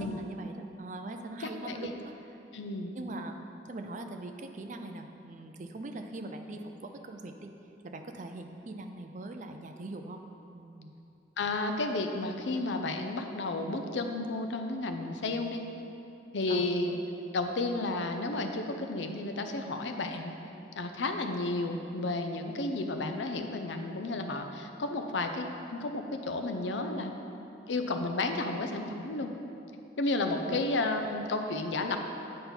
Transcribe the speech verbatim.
xét là như vậy đó, ờ, hóa ra nó hay Chắc quá. vậy. Nhưng Ừm. mà cho mình hỏi là tại vì cái kỹ năng này nè, ừm, thì không biết là khi mà bạn đi phỏng vấn cái công việc đi, là bạn có thể hiện kỹ năng này với lại nhà tuyển dụng hông? À, cái việc mà khi mà bạn bắt đầu bước chân vô trong cái ngành sale đi, Ờ. thì đầu tiên là nếu mà bạn chưa có kinh nghiệm thì người ta sẽ hỏi bạn, à, khá là nhiều về những cái gì mà bạn đã hiểu về ngành, cũng như là họ có một vài cái có một cái chỗ mình nhớ là yêu cầu mình bán cho họ một cái sản phẩm luôn, giống như là một cái, a, câu chuyện giả lập.